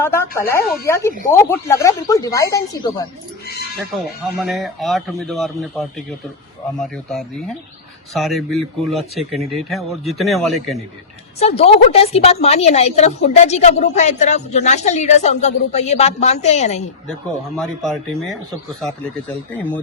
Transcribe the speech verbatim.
ज्यादा कलह हो गया कि दो गुट लग रहा है बिल्कुल डिवाइड एंड सीटों पर। देखो हमने आठ उम्मीदवार हमने पार्टी के उतर हमारे उतार दी हैं, सारे बिल्कुल अच्छे कैंडिडेट हैं और जीतने वाले कैंडिडेट हैं। सर दो गुट है इसकी बात मानिए ना, एक तरफ हुड्डा जी का ग्रुप है, एक तरफ जो नेशनल लीडर्स है उनका ग्रुप है, ये बात मानते हैं या नहीं? देखो हमारी पार्टी में सबको साथ लेके चलते हैं।